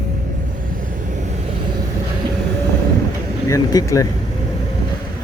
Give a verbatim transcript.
เย็นกิ๊กเลย